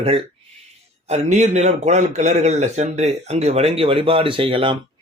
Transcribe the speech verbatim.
நீர் நிலம் குளல் கிணறுகளில் சென்று அங்கு வணங்கி வழிபாடு செய்யலாம்.